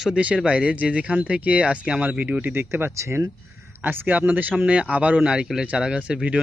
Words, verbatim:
দেশের বাইরে যে যেখান থেকে আজকে আমার ভিডিওটি দেখতে পাচ্ছেন, আজকে আপনাদের সামনে আবারও নারিকেলের চারা গাছের ভিডিও